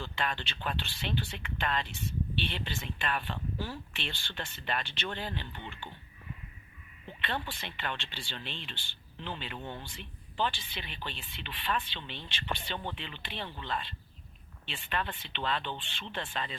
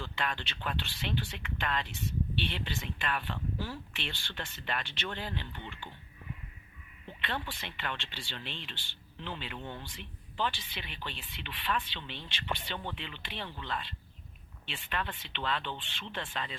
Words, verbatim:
dotado de quatrocentos hectares e representava um terço da cidade de Oranienburgo. O campo central de prisioneiros, número onze, pode ser reconhecido facilmente por seu modelo triangular. Estava situado ao sul das áreas